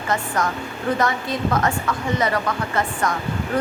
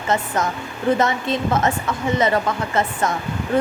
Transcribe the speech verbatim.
kassa rudan kin ba as ahal rabah kassa